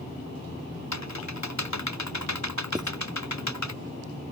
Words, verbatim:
(no speech)